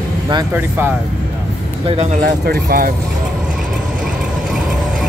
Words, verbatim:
nine thirty-five. Yeah. Play down the last thirty-five.